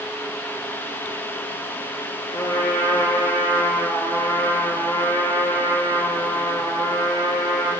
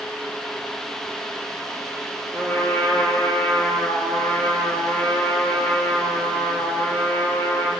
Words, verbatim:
(no speech)